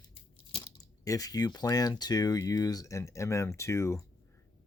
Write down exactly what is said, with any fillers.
if you plan to use an M M two